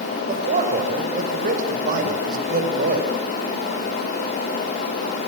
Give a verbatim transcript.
The fortress was rich in findings in good way.